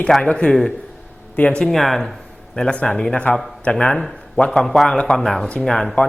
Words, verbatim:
วิธีการก็คือเตรียมชิ้นงานในลักษณะนี้นะครับจากนั้นวัดความกว้างและความหนาของชิ้นงานป้อน